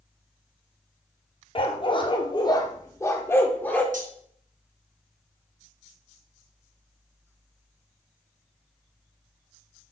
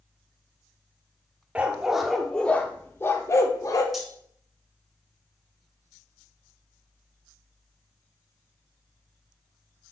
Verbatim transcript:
(no speech)